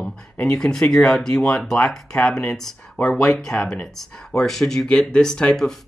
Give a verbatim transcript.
and you can figure out, do you want black cabinets or white cabinets, or should you get this type of